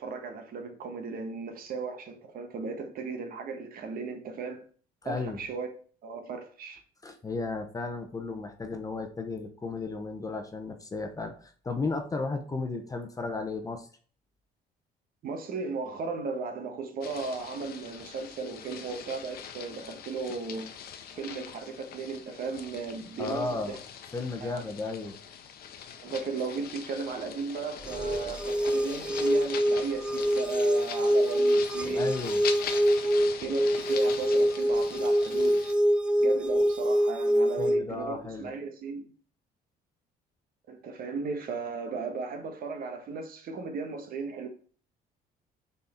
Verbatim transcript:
اتفرج على الافلام الكوميدي لان نفسيه وحشه انت فاهم، فبقيت اتجه للحاجه اللي تخليني انت فاهم اضحك ايوه. شويه او افرفش. هي فعلا كله محتاج ان هو يتجه للكوميدي اليومين دول عشان النفسية فعلا. طب مين اكتر واحد كوميدي بتحب تتفرج عليه مصري؟ مصري مؤخرا ده بعد ما كزبره عمل مسلسل وفيلم وبتاع بقيت دخلت له فيلم الحريفه اتنين انت فاهم، بيموت اه الضحك. فيلم جامد ايوه. لكن لو جيت تتكلم على القديم بقى ف- فالكوميديان كتير يعني اسماعيل ياسين بقى، على ولي الدين، ايوه. في ناس كتير مثلا فيلم عبود على الحدود جامد أوي بصراحة يعني، على ولي الفيلم ده الدين اه برضه حلو. إسماعيل ياسين أنت فاهمني، فبقى بحب أتفرج على في ناس في كوميديان مصريين حلو.